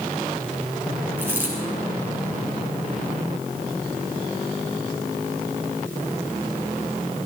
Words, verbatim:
(no speech)